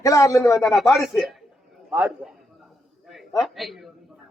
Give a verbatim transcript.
கிளார்ல இருந்து வந்தா பாடுச்சு பாடுச்சு